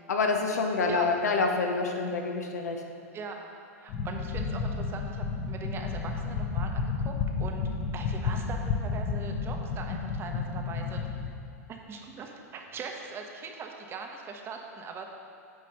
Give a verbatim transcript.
Aber das ist schon 'n geiler geiler Film, das stimmt, da gebe ich dir recht. Ja. Und ich finde es auch interessant, ich habe mir den ja als Erwachsene noch mal angeguckt und, ey, für was da für perverse Jokes da einfach teilweise dabei sind. Ich weiß nicht, als Kind habe ich die gar nicht verstanden, aber